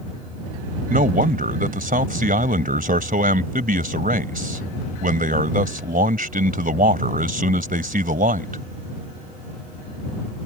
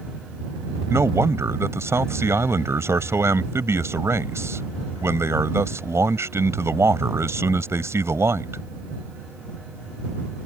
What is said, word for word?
No wonder that the South Sea Islanders are so amphibious a race, when they are thus launched into the water as soon as they see the light.